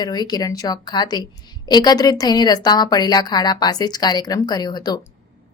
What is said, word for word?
કિરણ ચોક ખાતે એકત્રિત થઈને રસ્તામાં પડેલા ખાડા પાસે જ કાર્યક્રમ કર્યો હતો।